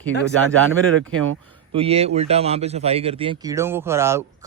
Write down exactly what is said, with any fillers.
जानवर रखे हों तो ये उल्टा वहाँ पे सफाई करती हैं, कीड़ों को खराब